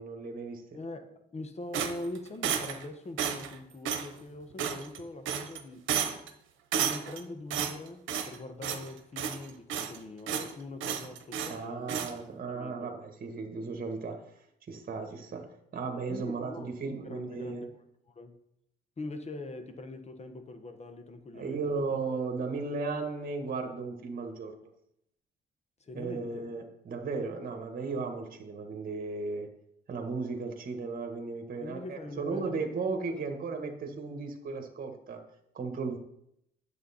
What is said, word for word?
Non li hai mai visti? Eh, mi sto iniziando a fare adesso un po' di cultura, perché ho sempre avuto la cosa di non prendere due ore per guardare un film di conto mio, è più una cosa Ah, ah, assolutamente. vabbè, sì, sì, di socialità. Ci sta, ci sta. Ah, vabbè, io sono Anche malato di film, per prendere quindi quelle ore. Tu invece ti prendi il tuo tempo per guardarli tranquillamente? io da mille anni guardo un film al giorno. Seriamente? Eh, davvero, no, vabbè, io amo il cinema, quindi la musica, il cinema, quindi mi prende Guarda che anche. fai un Sono uno dei pochi che ancora mette su un disco e l'ascolta. Compro il